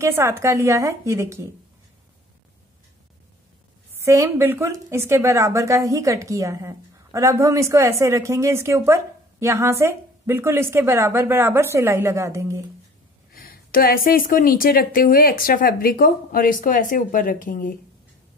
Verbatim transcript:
के साथ का लिया है, ये देखिए सेम बिल्कुल इसके बराबर का ही कट किया है। और अब हम इसको ऐसे रखेंगे, इसके ऊपर यहां से बिल्कुल इसके बराबर बराबर सिलाई लगा देंगे। तो ऐसे इसको नीचे रखते हुए एक्स्ट्रा फैब्रिक को और इसको ऐसे ऊपर रखेंगे।